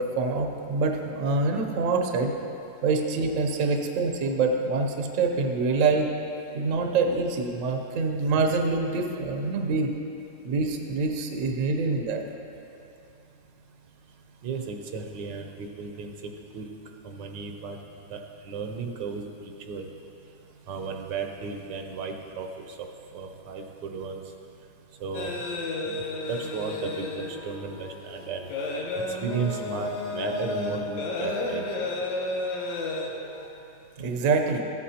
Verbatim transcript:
for but uh, you know from outside why it's cheap and sell expensive, but once you step in you realize it's not that easy. Margin margin look different, you know, big risk risk is hidden in that. Yes, exactly, and people think it quick uh, money, but the learning curve is virtual. Uh, one bad deal can wipe profits of uh, five good ones. So that's what the difference don't understand, and experience ma- matter more than capital. Exactly.